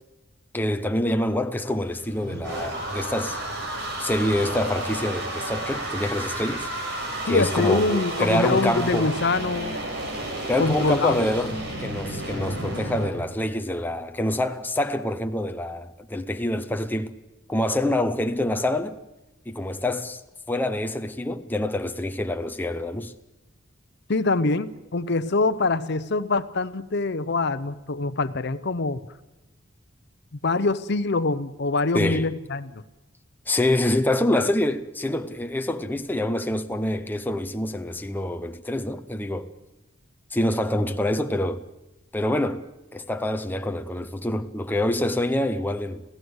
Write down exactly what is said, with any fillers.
que también le llaman Warp, que es como el estilo de la, de estas serie, esta franquicia de, de Star Trek, de Viajes a las Estrellas, Sí, que es así como un, como un crear un agujero de campo, gusano, crear como un como campo la... alrededor que nos, que nos proteja de las leyes de la, que nos sa- saque, por ejemplo, de la, del tejido del espacio-tiempo, como hacer un agujerito en la sábana y como estás fuera de ese tejido, ya no te restringe la velocidad de la luz. Sí, también, aunque eso para hacer eso es bastante, joa, nos, to- nos faltarían como varios siglos o, o varios miles de Sí. años. Sí, sí, sí, tan solo la serie siendo, opti- es optimista y aún así nos pone que eso lo hicimos en el siglo veintitrés, ¿no? Te digo, sí nos falta mucho para eso, pero, pero bueno, está padre soñar con el, con el futuro. Lo que hoy se sueña, igual en